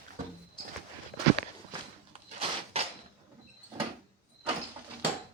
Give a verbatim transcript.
(no speech)